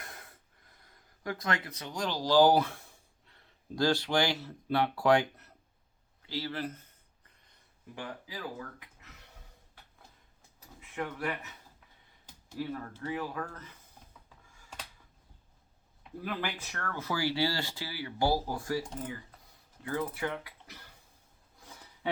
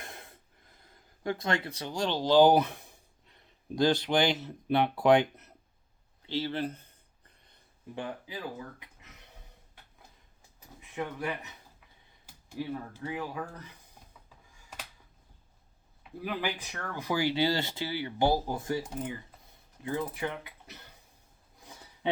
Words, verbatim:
Looks like it's a little low this way, not quite even, but it'll work. Shove that in our drill her. You're going to make sure before you do this too, your bolt will fit in your drill chuck.